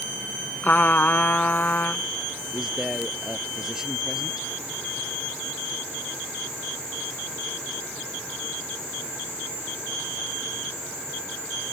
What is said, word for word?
Ah. Is there a physician present?